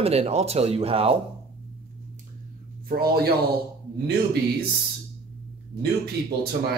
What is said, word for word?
And I'll tell you how. For all y'all newbies, new people to my